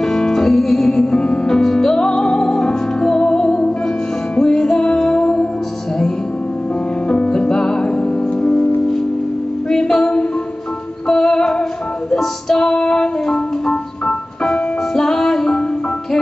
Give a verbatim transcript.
Please don't go without saying goodbye. Remember the starlings flying